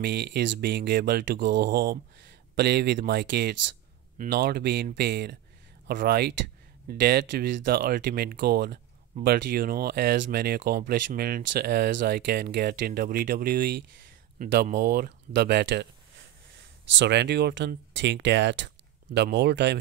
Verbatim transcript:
me is being able to go home, play with my kids, not be in pain, right? That is the ultimate goal. But you know, as many accomplishments as I can get in W W E, the more the better. So Randy Orton think that the more time